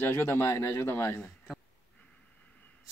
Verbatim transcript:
Ajuda mais, né? Ajuda mais, né?